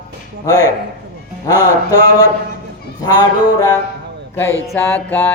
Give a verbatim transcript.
होय. हा तर झाडू राखायचा काय